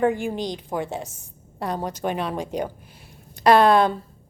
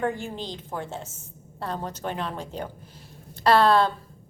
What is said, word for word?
you need for this, um, what's going on with you. Um,